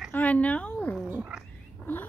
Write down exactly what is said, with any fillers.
I know.